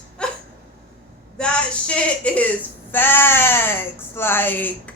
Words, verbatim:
That shit is facts. Like,